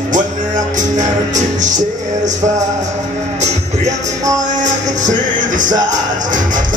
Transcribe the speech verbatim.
Wonder I can never keep you satisfied. Every morning I can see the sights.